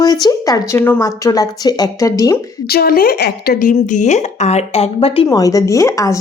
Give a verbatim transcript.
হয়েছে, তার জন্য মাত্র লাগছে একটা ডিম। জলে একটা ডিম দিয়ে আর এক বাটি ময়দা দিয়ে আজ